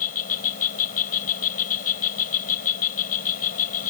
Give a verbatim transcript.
(no speech)